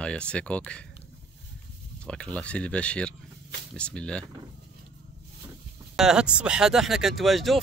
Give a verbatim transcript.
هيا السيكوك تبارك الله سيدي البشير. بسم الله. هاد الصبح هذا حنا كنتواجدوا